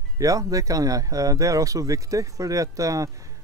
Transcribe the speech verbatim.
Ja, det kan jeg. Det er også viktig, fordi at